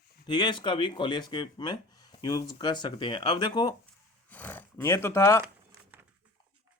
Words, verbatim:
ठीक है, इसका भी कॉलीस्केप में यूज कर सकते हैं। अब देखो ये तो था